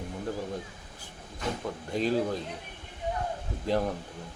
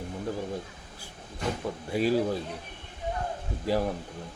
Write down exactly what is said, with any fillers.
ಮುಂದೆ ಬರಬೇಕು, ಸ್ವಲ್ಪ ಧೈರ್ಯವಾಗಿ ವಿದ್ಯಾವಂತರು